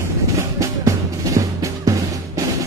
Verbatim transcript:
(no speech)